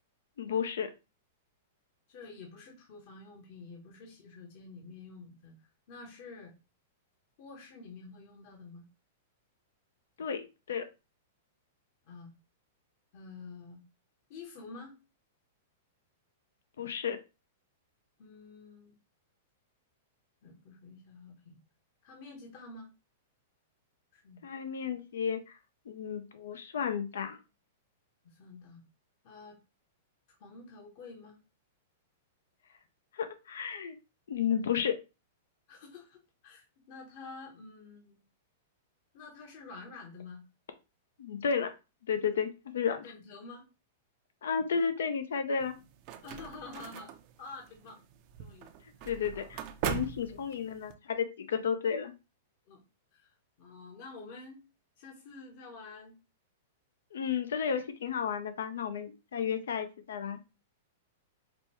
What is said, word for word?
不是。这也不是厨房用品，也不是洗手间里面用的，那是卧室里面会用到的吗？对对了。啊，呃，衣服吗？不是。嗯，呃不属于消耗品。它面积大吗？是，它面积嗯不算大。不算大。呃，床头柜吗？嗯不是。那它，嗯，那它是软软的吗？嗯对了，对对对，它是软的。枕头吗？啊，对对对，你猜对了。啊，真棒，终于，对对对，你挺聪明的呢，猜的几个都对了。嗯，哦，那我们下次再玩。嗯，这个游戏挺好玩的吧？那我们再约下一次再玩。